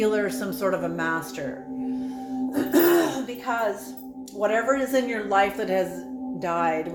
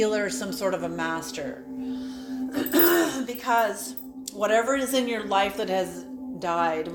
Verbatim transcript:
healer, some sort of a master. Because whatever is in your life that has died,